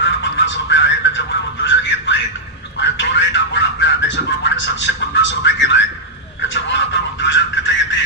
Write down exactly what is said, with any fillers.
पन्नास रुपये आहे, त्याच्यामुळे उद्योजक येत नाहीत आणि तो रेट आपण आपल्या आदेशाप्रमाणे सातशे पन्नास रुपये केलाय. त्याच्यामुळे आता उद्योजक तिथे येते